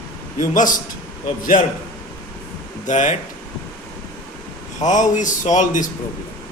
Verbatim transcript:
you must observe that how we solve this problem.